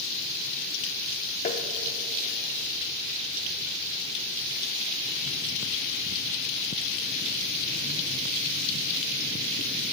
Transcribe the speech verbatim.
(no speech)